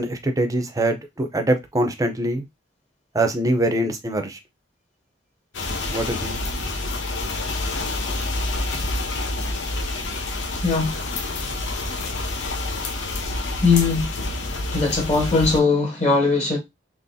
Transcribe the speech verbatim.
Strategies had to adapt constantly as new variants emerged. What do you think? Yeah. Mm. That's a powerful so evaluation.